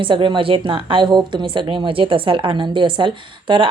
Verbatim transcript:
सगळे मजेत ना? आय होप तुम्ही सगळे मजेत असाल, आनंदी असाल. तर